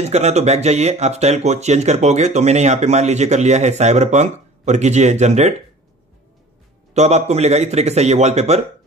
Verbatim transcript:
Change करना तो back जाइए, आप स्टाइल को चेंज कर पाओगे। तो मैंने यहाँ पे मान लीजिए कर लिया है साइबरपंक और कीजिए जनरेट। तो अब आपको मिलेगा इस तरीके से ये वॉलपेपर।